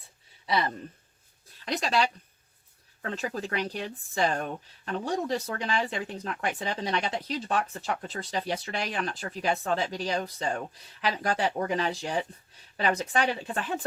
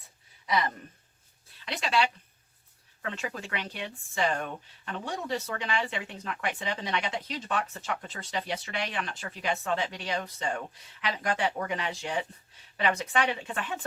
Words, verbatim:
Um, I just got back from a trip with the grandkids, so I'm a little disorganized. Everything's not quite set up. And then I got that huge box of Chalk Couture stuff yesterday. I'm not sure if you guys saw that video, so I haven't got that organized yet. But I was excited because I had so